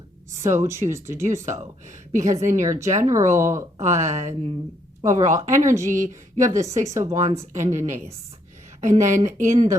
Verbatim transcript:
so choose to do so. Because in your general um, overall energy, you have the Six of Wands and an Ace. And then in the